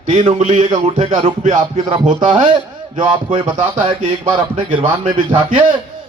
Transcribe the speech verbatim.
तीन उंगली एक अंगूठे का रुख भी आपकी तरफ होता है, जो आपको ये बताता है कि एक बार अपने गिरबान में भी झांकिए